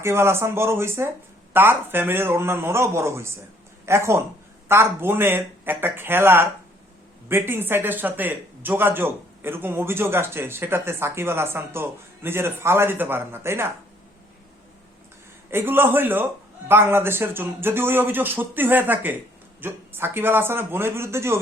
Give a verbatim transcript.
সাকিব আল হাসান বড় হয়েছে, তার ফ্যামিলির অন্যান্যরাও বড় হয়েছে। এখন তার বোনের একটা খেলার বেটিং সাইটের সাথে যোগাযোগ, এরকম অভিযোগ আসছে, সেটাতে সাকিব আল হাসান তো নিজের ফালা দিতে পারেন না, তাই না? এগুলো হইল বাংলাদেশের জন্য, যদি ওই অভিযোগ সত্যি হয়ে থাকে, সাকিব আল হাসানের বোনের বিরুদ্ধে যে